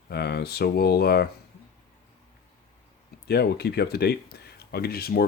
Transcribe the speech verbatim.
Uh, so we'll, uh, yeah, we'll keep you up to date. I'll get you some more